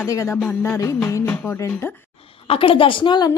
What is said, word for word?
అదే కదా Bandari main important. అక్కడ దర్శనాలన్నీ